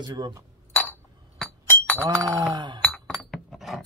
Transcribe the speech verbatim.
Zero. 아.